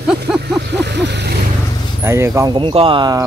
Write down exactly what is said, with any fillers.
Tại vì con cũng có